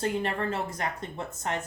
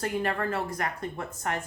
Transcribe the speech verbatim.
So you never know exactly what size